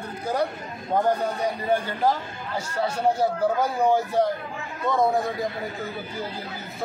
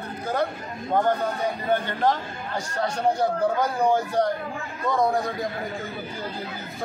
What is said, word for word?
करत बाबासाहेबांचा निळा झेंडा शासनाच्या दरबारी रोवायचा आहे, तो रोवण्यासाठी आपण एक